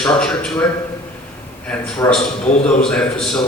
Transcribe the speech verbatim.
structure to it, and for us to bulldoze that facility